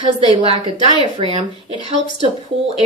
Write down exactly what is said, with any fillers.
Because they lack a diaphragm, it helps to pull air